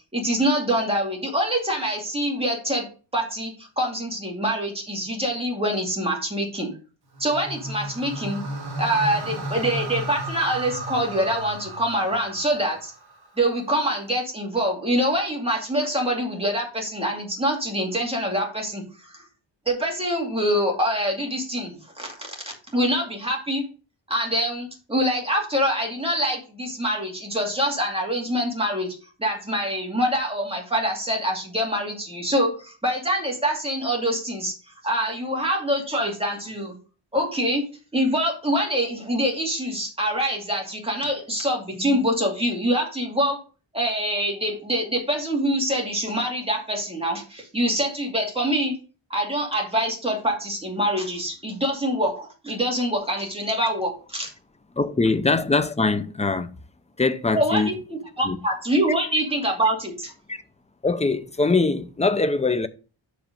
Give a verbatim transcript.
It is not done that way. The only time I see where third party comes into the marriage is usually when it's matchmaking. So when it's matchmaking, uh, the, the the partner always call the other one to come around so that they will come and get involved. You know, when you matchmake somebody with the other person and it's not to the intention of that person, the person will uh, do this thing, will not be happy, and then will like, after all, I did not like this marriage. It was just an arrangement marriage that my mother or my father said I should get married to you. So by the time they start saying all those things, uh, you have no choice than to, okay, involve when the the issues arise that you cannot solve between both of you. You have to involve uh, the, the the person who said you should marry that person. Now you settle it. But for me, I don't advise third parties in marriages. It doesn't work. It doesn't work, and it will never work. Okay, that's that's fine. Um, third So what do you party. think about that? Do you what do you think about it? Okay, for me, not everybody like.